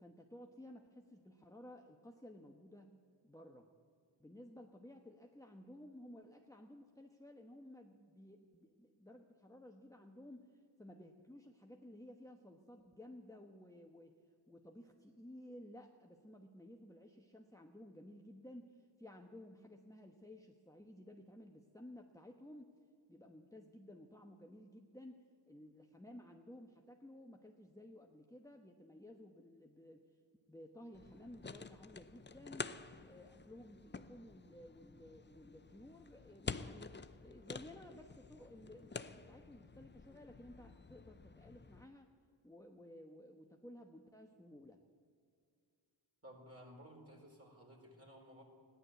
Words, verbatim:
فانت تقعد فيها ما تحسش بالحراره القاسيه اللي موجوده بره. بالنسبه لطبيعه الاكل عندهم، هم الاكل عندهم مختلف شويه لان هم بي... بي... درجه الحراره شديده عندهم، فما بياكلوش الحاجات اللي هي فيها صلصات جامده و... و... وطبيخ تقيل، لا بس هم بيتميزوا بالعيش الشمسي عندهم جميل جدا. في عندهم حاجه اسمها الفايش الصعيدي، ده بيتعمل بالسمنه بتاعتهم، بيبقى ممتاز جدا وطعمه جميل جدا. الحمام عندهم هتاكله ما اكلتش زيه قبل كده، بيتميزوا بال... بطهي الحمام بدرجه عاليه جدا. اكلهم في اللحوم والطيور زينا، بس طرق بتاعتهم مختلفه شويه، لكن انت تقدر تتالف معاها وتاكلها بمنتهى السهوله. طب انا برضه كنت عايز اسال حضرتك، هل هم